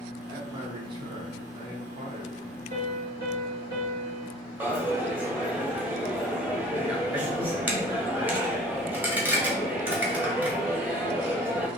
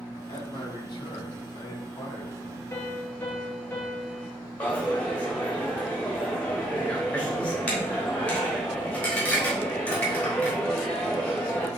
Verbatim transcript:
At my return, I inquired.